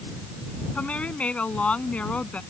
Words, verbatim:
So Mary made a long, narrow bed